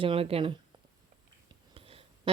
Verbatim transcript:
ങ്ങളൊക്കെയാണ്.